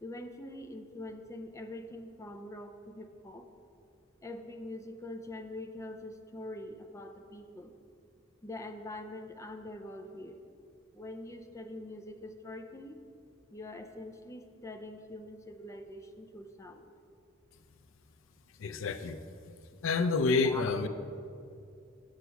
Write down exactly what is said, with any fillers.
eventually influencing everything from rock to hip hop. Every musical genre tells a story about the people, their environment, and their worldview. When you study music historically, you are essentially studying human civilization through sound. Exactly. And the way uh,